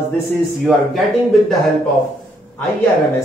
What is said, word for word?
This is you are getting with the help of I R M S